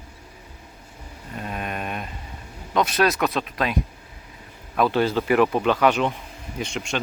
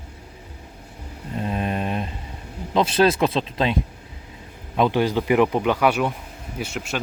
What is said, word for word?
No wszystko co tutaj, auto jest dopiero po blacharzu, jeszcze przed